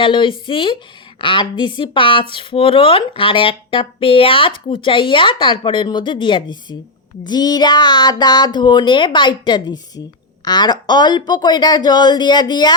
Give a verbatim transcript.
লইছি আর দিছি পাঁচ ফোড়ন আর একটা পেঁয়াজ কুচাইয়া তারপর এর মধ্যে দিয়া দিছি জিরা আদা ধনে বাইটটা দিছি আর অল্প কইরা জল দিয়া দিয়া